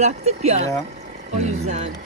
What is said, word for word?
bıraktık ya, ya. O yüzden.